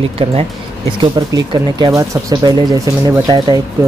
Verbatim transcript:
Click करना है। इसके ऊपर क्लिक करने के बाद सबसे पहले जैसे मैंने बताया था एक